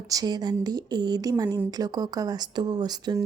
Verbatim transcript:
వచ్చేదండి. ఏది మన ఇంట్లోకి ఒక వస్తువు వస్తుంది